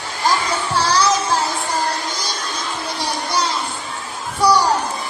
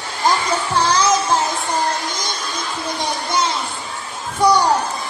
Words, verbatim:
Occupied by solely liquid gas. four.